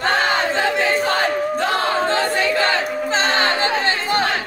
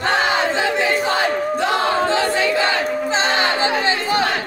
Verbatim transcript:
Pas de pétrole dans nos écoles. Pas de pétrole